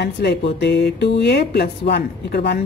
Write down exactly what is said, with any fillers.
cancel అయిపోతే two ఏ plus one ఇక్కడ one